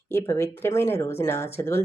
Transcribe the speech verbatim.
ఈ పవిత్రమైన రోజున చదువులు